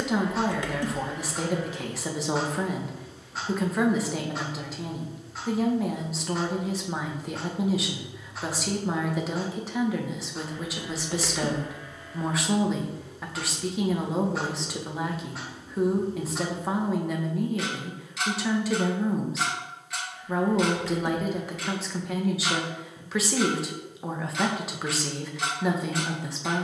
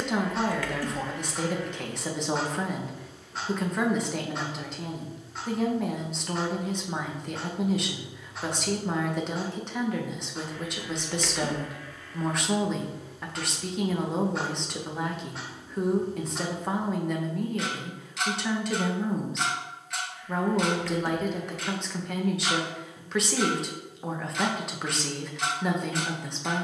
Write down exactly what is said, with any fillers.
To inquire, therefore, the state of the case of his old friend, who confirmed the statement of D'Artagnan. The young man stored in his mind the admonition, whilst he admired the delicate tenderness with which it was bestowed. More slowly, after speaking in a low voice to the lackey, who, instead of following them immediately, returned to their rooms. Raoul, delighted at the Count's companionship, perceived, or affected to perceive, nothing of this violence.